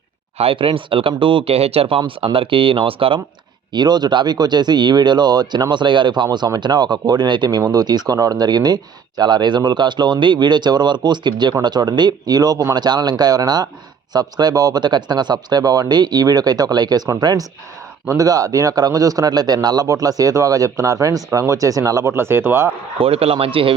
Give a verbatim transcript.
Hi friends, welcome to KHR forms. అందరికీ నమస్కారం. ఈరోజు టాపిక్ వచ్చేసి ఈ వీడియోలో చిన్నమసలయ్య గారి ఫామ్కు సంబంధించిన ఒక కోడిని అయితే మీ ముందు తీసుకొని రావడం జరిగింది. చాలా రీజనబుల్ కాస్ట్లో ఉంది. వీడియో చివరి వరకు స్కిప్ చేయకుండా చూడండి. ఈలోపు మన ఛానల్ ఇంకా ఎవరైనా సబ్స్క్రైబ్ అవ్వకపోతే ఖచ్చితంగా సబ్స్క్రైబ్ అవ్వండి. ఈ వీడియోకి అయితే ఒక లైక్ వేసుకోండి ఫ్రెండ్స్. ముందుగా దీని యొక్క రంగు చూసుకున్నట్లయితే నల్లబొట్ల సేతువాగా చెప్తున్నారు ఫ్రెండ్స్. రంగు వచ్చేసి నల్లబొట్ల సేతువ. కోడిపిల్ల మంచి హెవీ